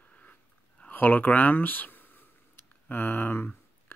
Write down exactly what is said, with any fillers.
holograms. Um,